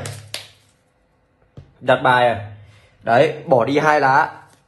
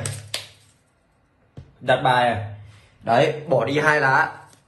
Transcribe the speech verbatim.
đặt bài đấy, bỏ đi hai lá